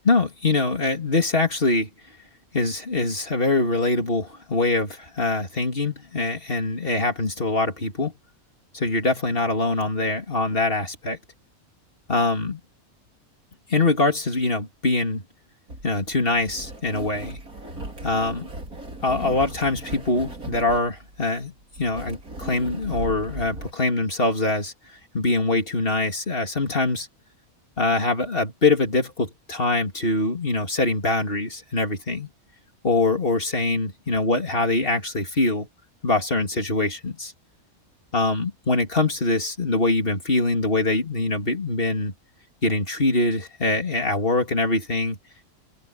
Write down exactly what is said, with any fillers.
No, you know, uh, this actually is is a very relatable way of uh, thinking, and, and it happens to a lot of people. So you're definitely not alone on there on that aspect. Um, in regards to you know being you know too nice in a way, um, a, a lot of times people that are uh, you know uh, claim or uh, proclaim themselves as being way too nice uh, sometimes uh, have a, a bit of a difficult time to you know setting boundaries and everything, or or saying you know what how they actually feel about certain situations. Um, when it comes to this, the way you've been feeling, the way they you know be, been getting treated at, at work and everything,